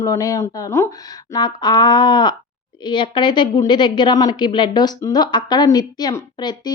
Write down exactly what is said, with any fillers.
లోనే ఉంటాను. నాకు ఎక్కడైతే గుండె దగ్గర మనకి బ్లడ్ వస్తుందో అక్కడ నిత్యం ప్రతి